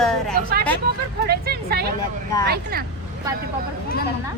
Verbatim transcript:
ऐक ना पाती पॉपर